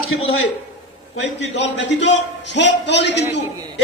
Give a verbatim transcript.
আজকে বোধহয় কয়েকটি দল ব্যতীত সব দলই কিন্তু